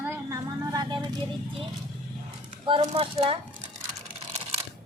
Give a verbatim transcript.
নামানোর আগে আমি দিয়ে দিচ্ছি গরম মশলা,